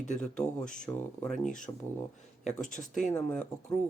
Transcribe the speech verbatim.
йде до того, що раніше було якось частинами, округ,